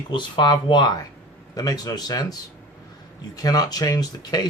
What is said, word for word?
equals five y. That makes no sense. You cannot change the case